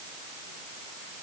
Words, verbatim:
(no speech)